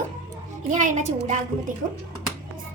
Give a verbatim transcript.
ഇനി ആ എണ്ണ ചൂടാകുമ്പോഴത്തേക്കും